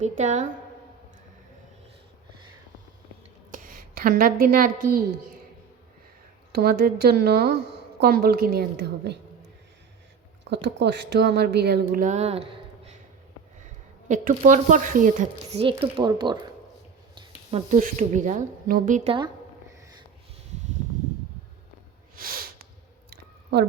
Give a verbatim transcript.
এটা ঠান্ডার দিনে আর কি তোমাদের জন্য কম্বল কিনে আনতে হবে। কত কষ্ট আমার বিড়ালগুলার। একটু পর পর শুয়ে থাকতেছি, একটু পর পর। আমার দুষ্টু বিড়াল নবিতা, ওর